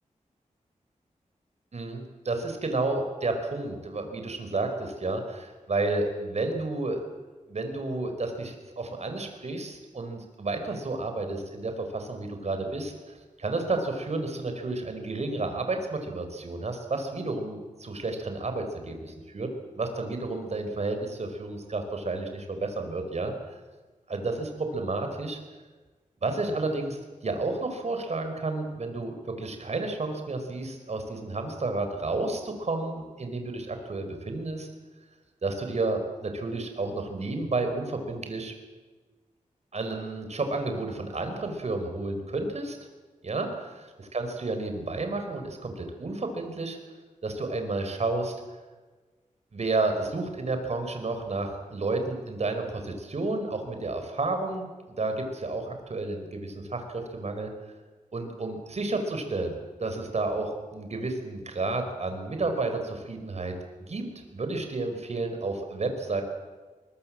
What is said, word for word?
Mhm. Das ist genau der Punkt, wa wie du schon sagtest, ja, weil wenn du wenn du das nicht offen ansprichst und weiter so arbeitest in der Verfassung, wie du grade bist, kann das dazu führen, dass du natürlich eine geringere Arbeitsmotivation hast, was wiederum zu schlechteren Arbeitsergebnissen führt, was dann wiederum dein Verhältnis zur Führungskraft wahrscheinlich nicht verbessern wird, ja? Also, das ist problematisch. Was ich allerdings dir auch noch vorschlagen kann, wenn du wirklich keine Chance mehr siehst, aus diesem Hamsterrad rauszukommen, in dem du dich aktuell befindest, dass du dir natürlich auch noch nebenbei unverbindlich an Jobangebote von anderen Firmen holen könntest, ja? Das kannst du ja nebenbei machen und ist komplett unverbindlich, dass du einmal schaust, wer sucht in der Branche noch nach Leuten in deiner Position, auch mit der Erfahrung. Da gibt's ja auch aktuell 'n gewissen Fachkräftemangel. Und um sicherzustellen, dass es da auch 'n gewissen Grad an Mitarbeiterzufriedenheit gibt, würde ich dir empfehlen, auf Websei